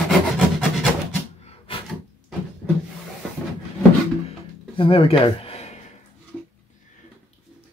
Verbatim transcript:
And there we go.